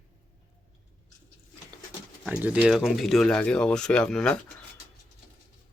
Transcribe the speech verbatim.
আর যদি এরকম ভিডিও লাগে অবশ্যই আপনারা